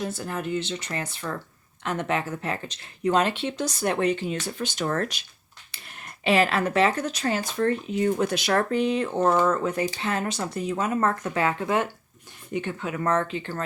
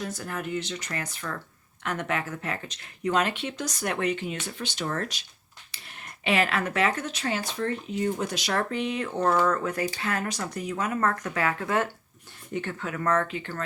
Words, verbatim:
and how to use your transfer on the back of the package. You want to keep this so that way you can use it for storage. And on the back of the transfer, you with a Sharpie or with a pen or something, you want to mark the back of it. You can put a mark, you can write